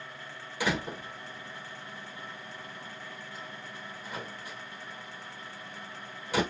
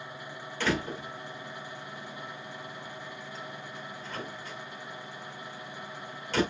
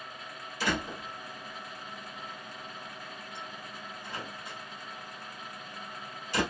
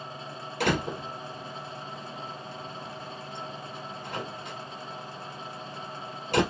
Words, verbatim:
(no speech)